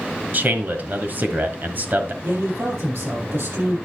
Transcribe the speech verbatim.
Chainlit another cigarette and stubbed it. Yeah, he felt himself. The stream